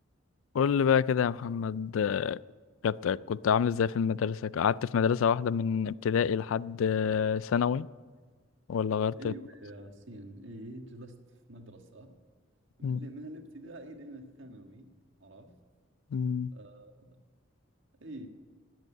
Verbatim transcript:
قول لي بقى كده يا محمد، آه، كنت كنت عامل ازاي في المدرسة؟ قعدت في مدرسة واحدة من ابتدائي لحد آه، ثانوي، ولا غيرت؟ ايوه يا ياسين، اي جلست في مدرسة اللي مم. من الابتدائي لين الثانوي. عرفت؟ مم. آه اي.